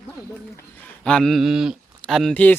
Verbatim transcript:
อันอันที่